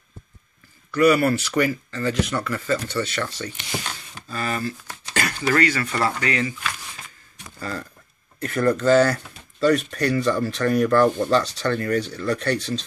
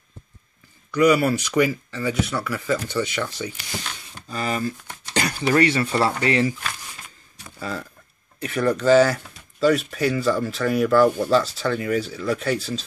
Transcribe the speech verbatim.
glue them on squint and they're just not going to fit onto the chassis. Um, the reason for that being, uh, if you look there, those pins that I'm telling you about, what that's telling you is it locates into